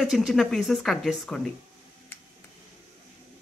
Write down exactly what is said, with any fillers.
చిన్న చిన్న pieces cut చేసుకోండి.